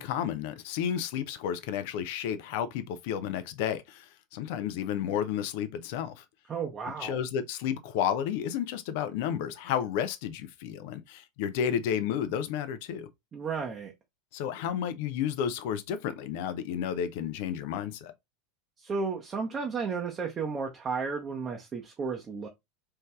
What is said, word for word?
common. Uh, seeing sleep scores can actually shape how people feel the next day, sometimes even more than the sleep itself. Oh, It wow. shows that sleep quality isn't just about numbers. How rested you feel and your day to day mood, those matter too. Right. So, how might you use those scores differently now that you know they can change your mindset? So sometimes I notice I feel more tired when my sleep score is low.